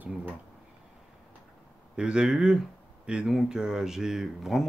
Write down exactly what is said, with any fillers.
on le voit. Et vous avez vu, et donc euh, j'ai vraiment